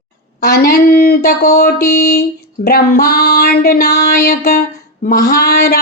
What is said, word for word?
अनंतकोटी ब्रह्मांड नायक महाराज